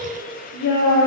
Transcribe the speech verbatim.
Yeah,